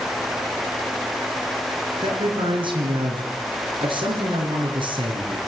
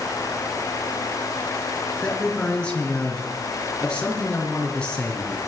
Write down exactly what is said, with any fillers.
That reminds me of, of something I wanted to say to you.